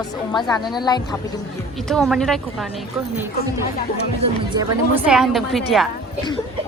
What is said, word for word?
अमा जानोनो लाइन थाफैदों बियो इथ' अमानि रायख'खा नै इखौ नै इखौ बिदि जों मोनजायाबानो मोसाया होनदों प्रितिया